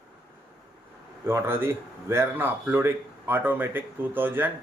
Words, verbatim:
ఏమంటారు అది Verna fluidic automatic two thousand